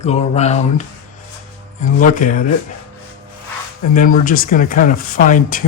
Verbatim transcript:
go around and look at it. And then we're just going to kind of fine tune